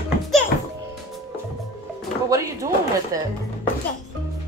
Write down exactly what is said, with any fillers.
This. But what are you doing with it? This.